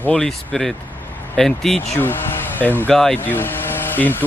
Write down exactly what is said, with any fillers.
Holy Spirit and teach you and guide you into